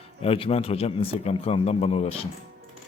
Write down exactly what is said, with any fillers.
Ercüment Hocam Instagram kanalından bana ulaşın.